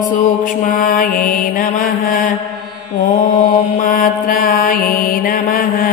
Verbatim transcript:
सूक्ष्मायै नमः। ॐ मात्रायै नमः।